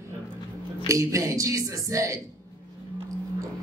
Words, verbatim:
Amen. Jesus said,